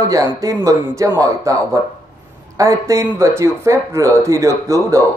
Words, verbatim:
giảng tin mừng cho mọi tạo vật. Ai tin và chịu phép rửa thì được cứu độ.